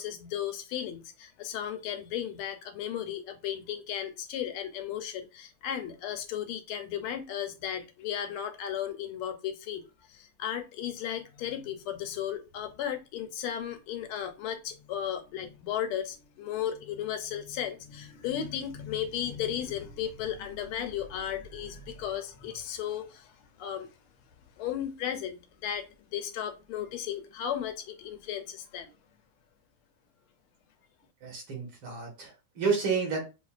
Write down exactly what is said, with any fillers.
process those feelings. A song can bring back a memory, a painting can stir an emotion, and a story can remind us that we are not alone in what we feel. Art is like therapy for the soul, uh, but in some, in a much uh, like borders, more universal sense. Do you think maybe the reason people undervalue art is because it's so um, omnipresent that they stop noticing how much it influences them? Interesting thought. You're saying that